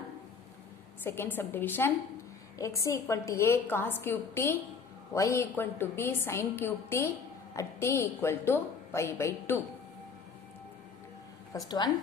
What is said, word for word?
Second subdivision, x equal to a cos cube t, y equal to b sin cube t at t equal to pi by two. First one,